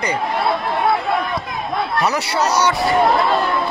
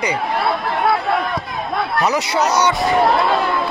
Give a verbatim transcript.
ভালো শট